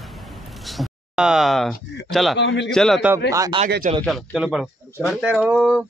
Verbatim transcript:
चला चलो तब आ, आगे चलो चलो चलो पढ़ो, पढ़ते रहो।